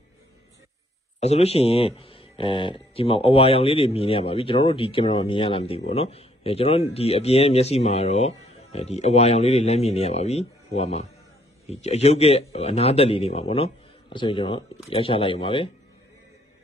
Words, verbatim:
အဲဆိုလို့ရှိရင်အဲဒီမှာအဝါရောင်လေးတွေမြင်နေရပါပြီကျွန်တော်တို့ဒီကင်မရာမှာမြင်ရလားမသိဘူးเนาะအဲကျွန်တော်ဒီအပြင်မျက်စိမှာတော့ဒီအဝါရောင်လေးတွေလမ်းမြင်နေရပါပြီဟိုမှာဒီအယုတ်ကအနားသက်လေးတွေမှာပေါ့နော်အဲဆိုရင်ကျွန်တော်ရချလိုက်ရမှာပဲ